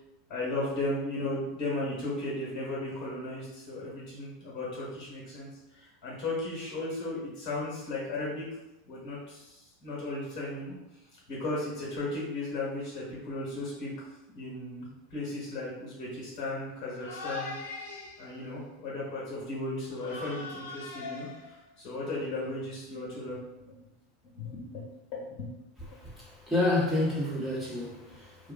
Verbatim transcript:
I love them. You know, them and Ethiopia, they've never been colonized, so everything about Turkish makes sense. And Turkish also, it sounds like Arabic, but not not all the time, you know, because it's a Turkic-based language that people also speak in places like Uzbekistan, Kazakhstan, and you know other parts of the world. So I find it interesting, you know. So what are the languages you want to learn? Yeah, thank you for that. You know.